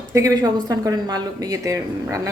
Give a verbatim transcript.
থেকে বেশি অবস্থান করেন মালু ইয়েতে রান্না